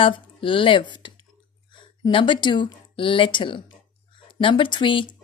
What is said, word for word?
have lived. Number two, little. Number three,